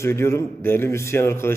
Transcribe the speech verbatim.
söylüyorum değerli müzisyen arkadaşlar.